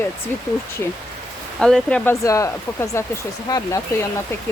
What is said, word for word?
цвітучі. Але треба показати щось гарне, а то я на такі